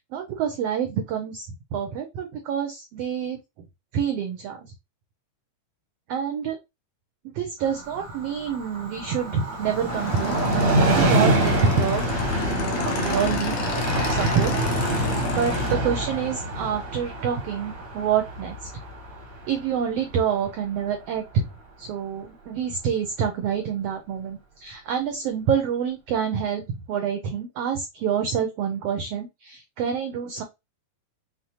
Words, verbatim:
Not because life becomes perfect, but because they feel in charge. And this does not mean we should never complain. We all need to talk, we all need support. But the question is, after talking, what next? If you only talk and never act, so we stay stuck right in that moment. And a simple rule can help. What I think, ask yourself one question: can I do something